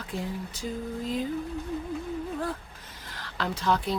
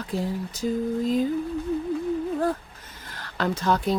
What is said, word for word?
talking to you. I'm talking